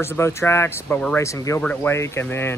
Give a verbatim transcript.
the both tracks, but we're racing Gilbert at Wake, and then